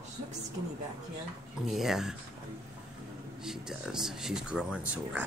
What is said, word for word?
She looks skinny back here. Yeah, she does. She's growing so rapidly.